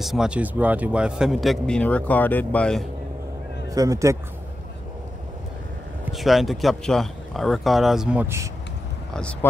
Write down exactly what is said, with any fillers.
This match is brought to you by Femitech, being recorded by Femitech, trying to capture or record as much as possible.